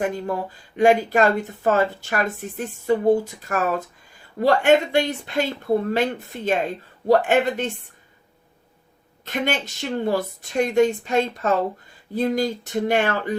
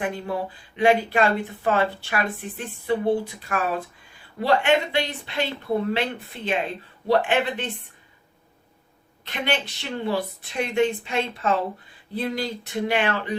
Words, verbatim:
anymore. Let it go with the Five of Chalices. This is a water card. Whatever these people meant for you, whatever this connection was to these people, you need to now